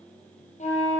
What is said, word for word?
(no speech)